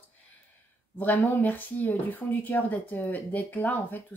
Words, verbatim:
Vraiment, merci du fond du cœur d'être d'être là, en fait, tout